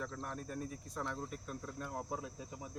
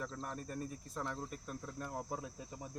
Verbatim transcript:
त्याकडनं आणि त्यांनी जे किसान ॲग्रोटेक तंत्रज्ञान वापरले त्याच्यामध्ये